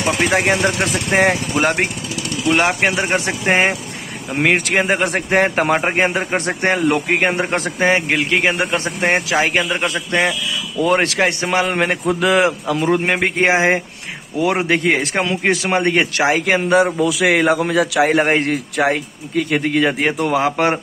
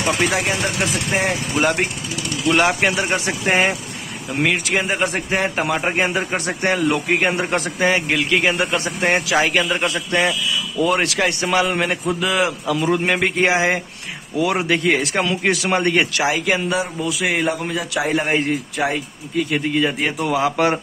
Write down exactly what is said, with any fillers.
पपीता के अंदर कर सकते हैं, गुलाबी गुलाब के अंदर कर सकते हैं, मिर्च के अंदर कर सकते हैं, टमाटर के अंदर कर सकते हैं, लौकी के अंदर कर सकते हैं, गिलकी के अंदर कर सकते हैं, चाय के अंदर कर सकते हैं। और इसका इस्तेमाल मैंने खुद अमरूद में भी किया है। और देखिए इसका मुख्य इस्तेमाल देखिए चाय के अंदर, बहुत से इलाकों में जहाँ चाय लगाई चाय की खेती की जाती है तो वहां पर